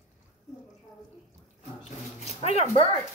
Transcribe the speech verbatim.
I got burnt.